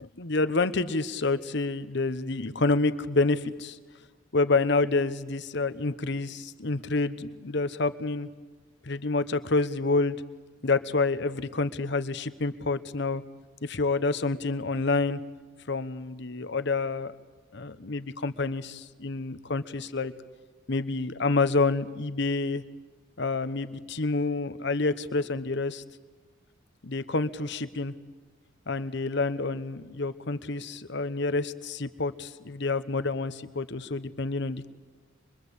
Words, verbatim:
The advantages, I would say, there's the economic benefits, whereby now there's this uh, increase in trade that's happening pretty much across the world. That's why every country has a shipping port now. If you order something online from the other uh, maybe companies in countries like maybe Amazon, eBay, uh, maybe Timu, AliExpress, and the rest, they come through shipping and they land on your country's uh, nearest seaport if they have more than one seaport, also depending on the